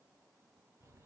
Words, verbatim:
(no speech)